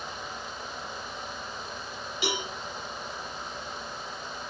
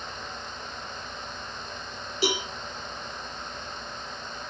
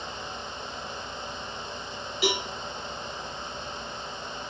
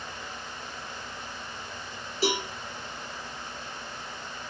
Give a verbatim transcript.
(no speech)